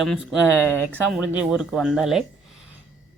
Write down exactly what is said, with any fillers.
exam முடிஞ்சு ஊருக்கு வந்தாலே